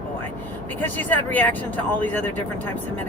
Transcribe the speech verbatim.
boy, because she's had reaction to all these other different types of medications.